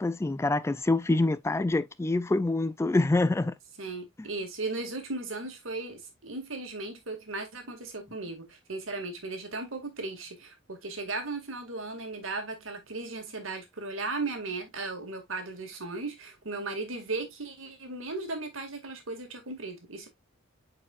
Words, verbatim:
Tipo assim: "Caraca, se eu fiz metade aqui, foi muito". Sim, isso. E nos últimos anos foi s infelizmente, foi o que mais aconteceu comigo, sinceramente. Me deixa até um pouco triste, porque chegava no final do ano e me dava aquela crise de ansiedade por olhar a minha meta o meu quadro dos sonhos com meu marido e ver que menos da metade daquelas coisas eu tinha cumprido. Isso